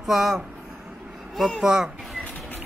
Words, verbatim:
뽀뽀 뽀뽀